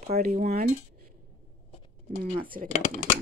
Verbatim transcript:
party one. Let's see if I can open this one.